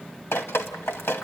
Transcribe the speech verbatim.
(no speech)